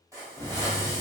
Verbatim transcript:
(no speech)